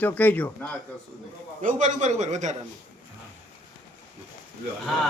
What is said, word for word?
તો કહેજો. ના કશું નહીં. ઉપર ઉપર ઉપર વધારાનું. હા.